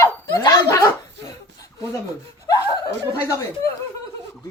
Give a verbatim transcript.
কোথায় যাবে?